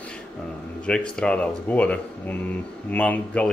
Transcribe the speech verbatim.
Džeks strādā uz goda, un man galīgi